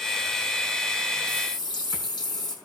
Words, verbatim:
(no speech)